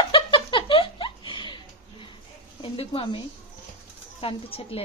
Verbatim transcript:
ఎందుకు మమ్మీ కనిపించట్లేదు?